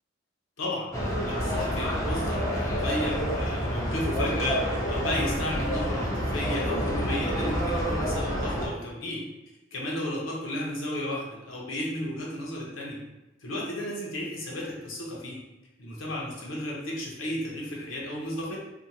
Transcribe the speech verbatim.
طبعًا، لو الصحفي أو الposter غيّر آآ موقفه فجأة أو بقى يستعمل نبرة عاطفية أو هجومية ده ممكن يكون رسالة ضغط أو توجيه، كمان لو الأخبار كلها من زاوية واحدة أو بيهمل وجهات النظر التانية، في الوقت ده لازم تعيد حساباتك في الثقة فيه، المتابعة المستمرة بتكشف أي تغيير في الحياد أو المصداقية.